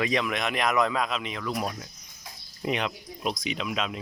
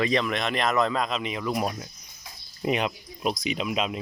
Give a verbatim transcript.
เยี่ยมเลยครับนี่อร่อยมากครับนี่ครับลูกหม่อนนี่ครับกลกสีดำๆนี่